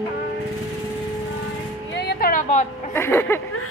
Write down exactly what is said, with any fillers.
ये ये थोड़ा बहुत